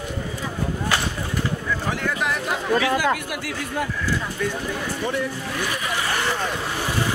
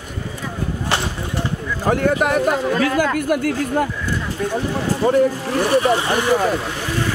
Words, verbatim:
अलि यता यता बिचमा बिचमा दि बिचमा थोरै बिचमा